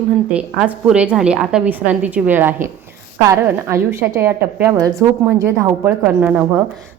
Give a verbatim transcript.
म्हणते, आज पुरे झाले, आता विश्रांतीची वेळ आहे. कारण आयुष्याच्या या टप्प्यावर झोप म्हणजे धावपळ करणं नव्हं,